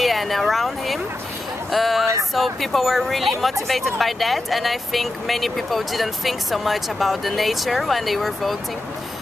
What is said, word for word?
and around him. Uh, so people were really motivated by that, and I think many people didn't think so much about the nature when they were voting.